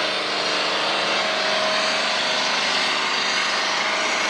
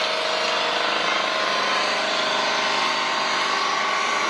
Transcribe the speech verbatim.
(no speech)